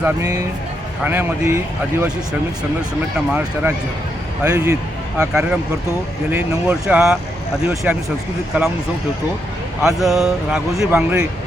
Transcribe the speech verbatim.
आम्ही ठाण्यामध्ये आदिवासी श्रमिक संघर्ष संघटना महाराष्ट्र राज्य आयोजित हा कार्यक्रम करतो। गेले नऊ वर्ष हा आदिवासी आम्ही सांस्कृतिक कला महोत्सव ठेवतो। आज राघोजी भांगरे